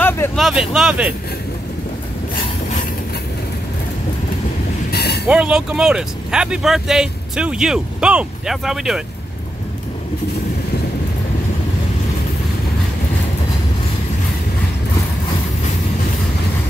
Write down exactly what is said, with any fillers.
Love it, love it, love it. Or locomotives. Happy birthday to you. Boom. That's how we do it.